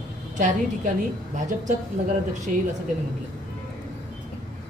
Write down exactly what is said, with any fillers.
चारही ठिकाणी भाजपचाच नगराध्यक्ष येईल असं त्यांनी म्हटलं.